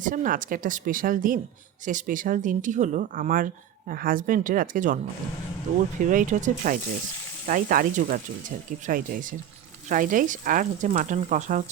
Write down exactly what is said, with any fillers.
বলছিলাম না আজকে একটা স্পেশাল দিন, সেই স্পেশাল দিনটি হলো আমার হাজব্যান্ডের আজকে জন্মদিন। তো ওর ফেভারিট হচ্ছে ফ্রাইড রাইস, তাই তারই জোগাড় চলছে আর কি। ফ্রাইড রাইসের ফ্রাইড রাইস আর হচ্ছে মাটন কষা